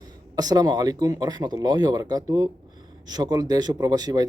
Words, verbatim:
আসসালামু আলাইকুম ওয়া রাহমাতুল্লাহি ওয়া বারাকাতুহু। সকল দেশ ও প্রবাসী ভাই